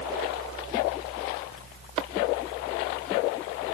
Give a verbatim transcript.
(no speech)